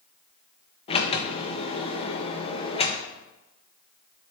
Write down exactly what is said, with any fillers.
(no speech)